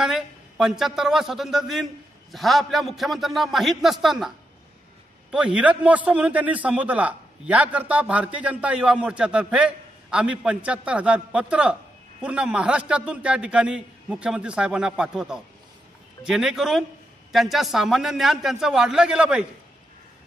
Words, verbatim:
पंच्याहत्तरावा स्वातंत्र्य दिन हा आपल्या मुख्यमंत्र्यांना माहीत नसताना तो हीरक महोत्सव म्हणून त्यांनी संबोधला। याकरता भारतीय जनता युवा मोर्चातर्फे आम्ही पंच्याहत्तर हजार पत्र पूर्ण महाराष्ट्रातून त्या ठिकाणी मुख्यमंत्री साहेबांना पाठवत आहोत, जेणेकरून त्यांच्या सामान्य ज्ञान त्यांचं वाढलं गेलं पाहिजे।